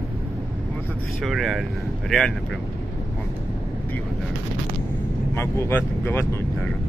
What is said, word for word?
Вот это все реально. Реально прям. Вон, пиво даже. Могу глотнуть даже.